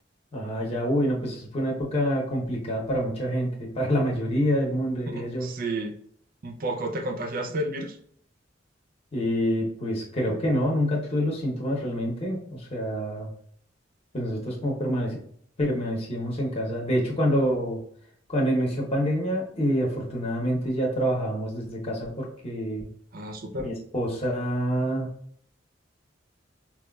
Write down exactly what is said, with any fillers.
Ah, ya, uy, no, pues fue una época complicada para mucha gente, para la mayoría del mundo, diría yo. Sí, un poco. ¿Te contagiaste del virus? Eh, pues creo que no, nunca tuve los síntomas realmente, o sea, pues nosotros como permaneci- permanecimos en casa. De hecho, cuando, cuando inició pandemia, eh, afortunadamente ya trabajábamos desde casa porque Ah, mi súper. esposa